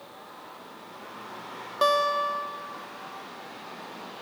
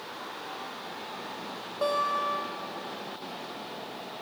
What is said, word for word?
(no speech)